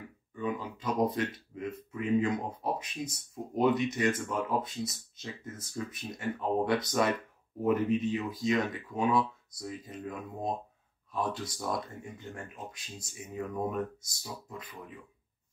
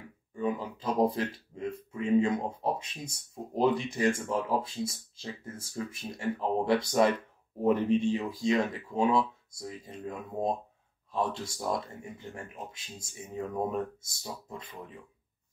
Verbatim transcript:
earn on top of it with premium of options. For all details about options, check the description and our website or the video here in the corner, so you can learn more how to start and implement options in your normal stock portfolio.